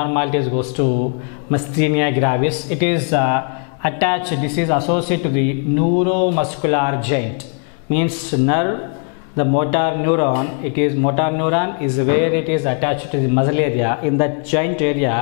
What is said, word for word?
Abnormalities goes to myasthenia gravis. It is uh, attached disease associated to the neuromuscular joint. Means nerve, the motor neuron. It is motor neuron is where it is attached to the muscle area. In that joint area,